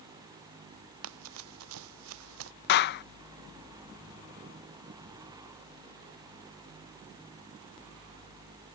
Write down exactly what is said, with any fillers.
(no speech)